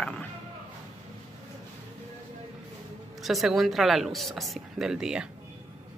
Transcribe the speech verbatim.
Eso según entra la luz así del día.